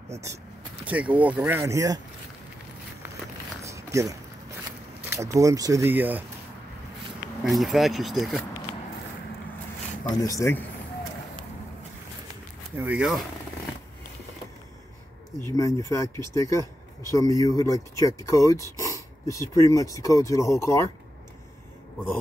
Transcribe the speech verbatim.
Let's take a walk around here. Get a, a glimpse of the uh, manufacturer sticker on this thing. There we go. There's your manufacturer sticker. For some of you who'd like to check the codes, this is pretty much the codes of the whole car. Or the whole